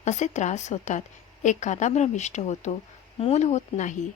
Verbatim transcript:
असे त्रास होतात. एखादा भ्रमिष्ट होतो, मूल होत नाही.